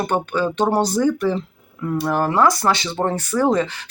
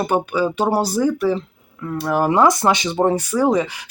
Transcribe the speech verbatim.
тормозити нас, наші Збройні Сили,